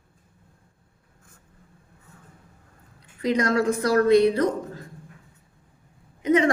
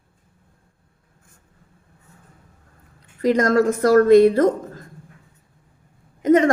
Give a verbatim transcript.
വീണ്ടും നമ്മൾ റിസോൾവ് ചെയ്തു. എന്നിട്ട്